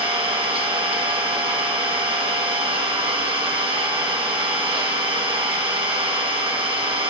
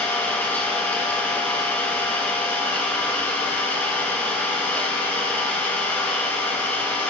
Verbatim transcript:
(no speech)